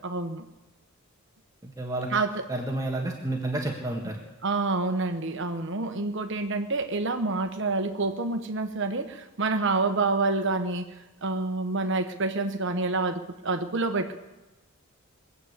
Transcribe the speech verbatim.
అవును. ఓకే. వాళ్ళకి అద్ అర్థమయ్యేలాగా సున్నితంగా చెప్తా ఉంటారు. ఆ! అవునండి. అవును. ఇంకోటేంటంటే ఎలా మాట్లాడాలి, కోపమొచ్చినా సరే మన హావభావాలు గానీ, ఆహ్, మన ఎక్స్‌ప్రెషన్స్ గానీ ఎలా అదుపు అదుపులో పెట్టు